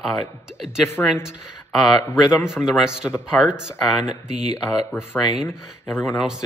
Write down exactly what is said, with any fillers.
uh, different uh, rhythm from the rest of the parts on the uh, refrain. Everyone else